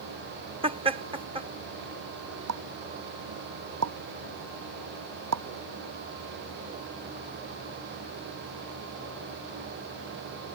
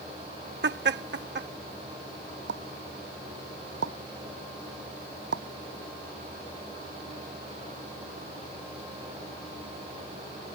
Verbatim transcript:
(no speech)